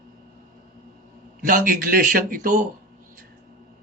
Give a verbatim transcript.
ng iglesyang ito.